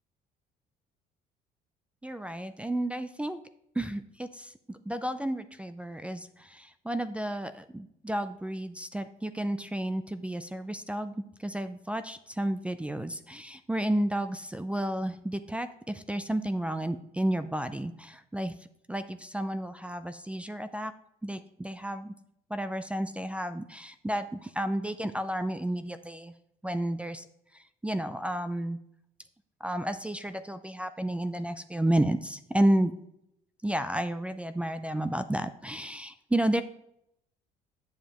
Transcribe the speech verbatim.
You're right. And I think it's the golden retriever is one of the dog breeds that you can train to be a service dog, because I've watched some videos wherein dogs will detect if there's something wrong in, in your body. Like like if someone will have a seizure attack, they they have whatever sense they have that um, they can alarm you immediately when there's you know um, um, a seizure that will be happening in the next few minutes. And yeah, I really admire them about that. You know, they're